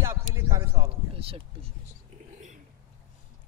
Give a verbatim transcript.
आपके लिए कार्य सवाल हो गया।